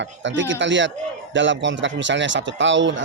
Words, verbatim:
Nanti kita lihat dalam kontrak misalnya satu tahun